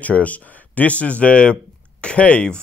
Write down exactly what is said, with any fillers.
This is the cave